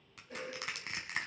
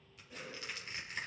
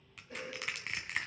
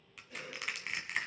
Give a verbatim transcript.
(no speech)